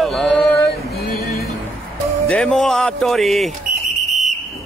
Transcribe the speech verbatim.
Demolátory.